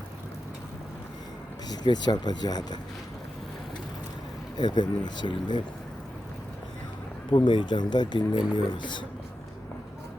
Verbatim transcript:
Bisiklet çarpacağı da. Efendim söyleyeyim. Bu meydanda dinleniyoruz.